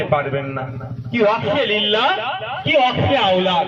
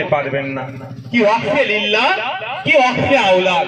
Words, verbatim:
পারবেন না। কি ওয়াকফে লিল্লাহ, কি ওয়াকফে আওলাদ।